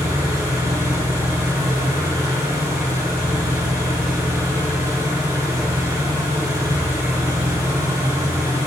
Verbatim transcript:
(no speech)